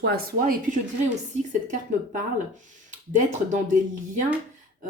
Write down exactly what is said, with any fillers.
à soi. Et puis je dirais aussi que cette carte me parle d'être dans des liens